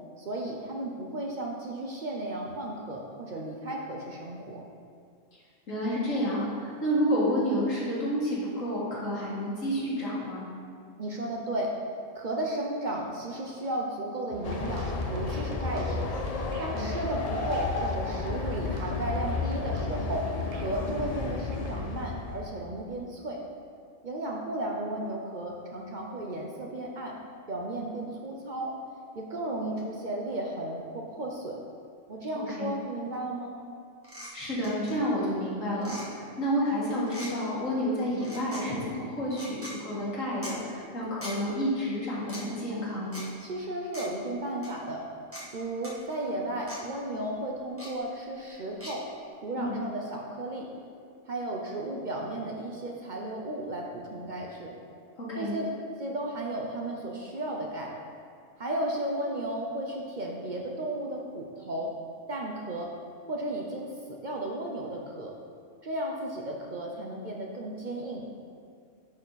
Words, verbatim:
所以它们不会像寄居蟹那样换壳或者离开壳去生活。原来是这样。那如果蜗牛吃的东西不够，壳还能继续长吗？你说的对，壳的生长其实需要足够的营养，尤其是钙质。当吃的不够或者食物里含钙量低的时候，壳就会变得生长慢，而且容易变脆。营养不良的蜗牛壳常常会颜色变暗，表面变粗糙，也更容易出现裂痕或破损。我这样说，OK，你明白了吗？是的，这样我就明白了。那我还想知道蜗牛在野外是怎么获取足够的钙的，让壳能一直长得很健康。其实是有一定办法的，比如在野外，蜗牛会通过吃石头、土壤上的小颗粒，还有植物表面的一些残留物来补充钙质，这 OK，些这些都含有它们所需要的钙。还有些蜗牛会去舔别的动物的骨头、蛋壳或者已经死掉的蜗牛的壳，这样自己的壳才能变得更坚硬。